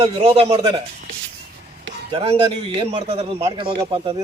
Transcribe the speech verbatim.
ವಿರೋಧ ಮಾಡ್ದೇನೆ ಜನಾಂಗ ನೀವು ಏನು ಮಾಡ್ತಾ ಇದ್ದಾರೆ ಮಾಡ್ಕೊಂಡು ಹೋಗಪ್ಪ ಅಂತಂದ್ರೆ